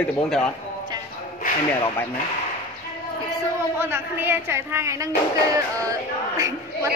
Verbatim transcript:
Từ bốn thợ em mẹ đọc bạn má. Xưaបងប្អូនអ្នកគ្នាចែកថាថ្ងៃហ្នឹងខ្ញុំគឺ